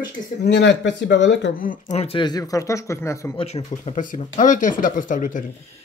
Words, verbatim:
Мне Надь, спасибо велике. У тебя з'їв картошку з м'ясом, очень вкусно, спасибо. А вот я сюда поставлю тарелку.